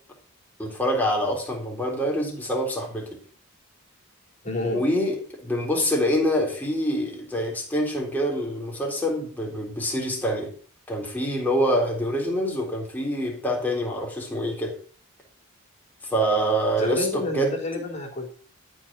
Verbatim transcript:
بنتفرج على اصلا فامباير دايريز بسبب صاحبتي. امم. وبنبص لقينا في زي اكستنشن كده للمسلسل ب- ب- بسيريز تانية. كان في اللي هو ذا اوريجينالز، وكان في بتاع تاني معرفش اسمه ايه كده. ذا فيا اسطى اوريجينالز ده بجد. غالبا انا كنت